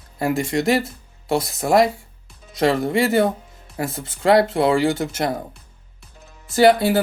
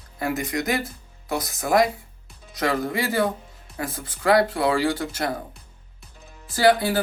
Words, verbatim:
And if you did, toss us a like, share the video and subscribe to our YouTube channel. See ya in the